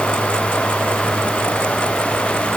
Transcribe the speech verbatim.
(no speech)